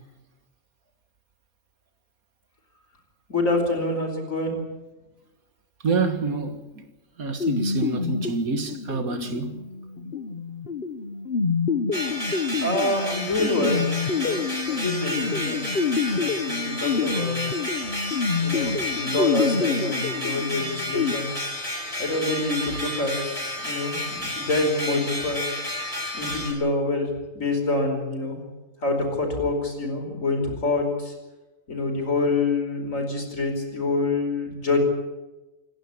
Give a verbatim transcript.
Good afternoon, how's it going? Yeah, no, uh, still the same, nothing changes. How about you? Uh, I'm doing well. Just been thinking, we talked about, you know, law last time and enjoyed the discussion. I know maybe we could look at, you know, dive more deeper into the law, well, based on, you know, how the court works, you know, going to court, you know, the whole magistrates, the whole judge